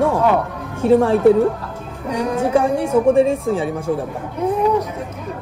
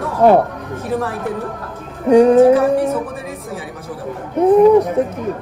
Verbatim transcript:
の昼間空いてる時間にそこでレッスンやりましょうだから。へえ、素敵。